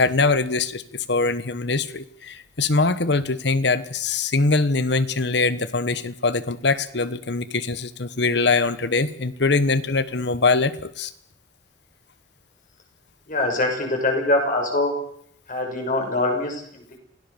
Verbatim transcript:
had never existed before in human history. It's remarkable to think that this single invention laid the foundation for the complex global communication systems we rely on today, including the internet and mobile networks. Yeah, exactly. The telegraph also had, you know, enormous impli-